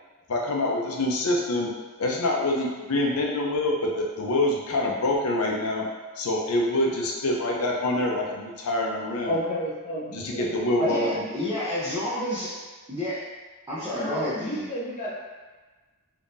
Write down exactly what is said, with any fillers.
if I come out with this new system that's not really reinventing the wheel, but the, the wheel is kind of broken right now. So it would just fit right back on there like a new tire and a rim Okay, so just to get the wheel Yeah, rolling. yeah. As long as yeah, I'm sorry. Go no, ahead, you G. said we got